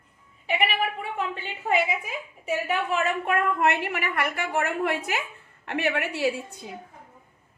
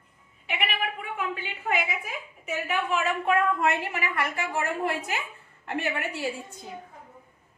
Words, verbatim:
এখানে আমার পুরো কমপ্লিট হয়ে গেছে, তেলটাও গরম করা হয়নি, মানে হালকা গরম হয়েছে। আমি এবারে দিয়ে দিচ্ছি।